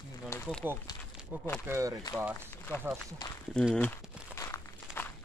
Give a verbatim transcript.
Niin oli koko, koko köyri kasassa. Mm.